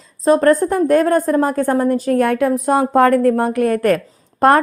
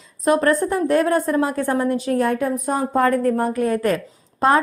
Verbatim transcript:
so ప్రస్తుతం దేవరా సినిమాకి సంబంధించి ఈ ఐటమ్ సాంగ్ పాడింది మంగ్లీ అయితే